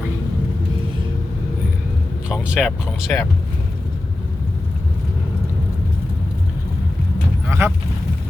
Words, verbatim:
ของแซ่บของแซ่บนะครับ